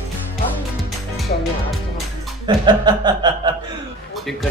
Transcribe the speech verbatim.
算命啊！这个